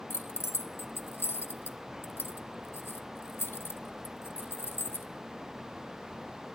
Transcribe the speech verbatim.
(no speech)